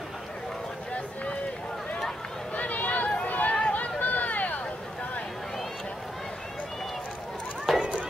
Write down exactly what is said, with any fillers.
One mile.